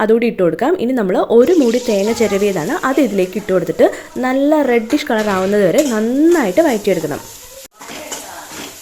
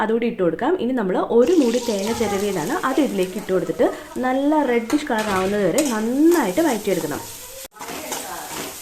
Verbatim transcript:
അതുകൂടി ഇട്ട് കൊടുക്കാം. ഇനി നമ്മൾ ഒരു മൂടി തേങ്ങ ചിരവിയതാണ്, അത് ഇതിലേക്ക് ഇട്ട് കൊടുത്തിട്ട് നല്ല റെഡിഷ് കളർ ആവുന്നത് വരെ നന്നായിട്ട് വഴറ്റിയെടുക്കണം.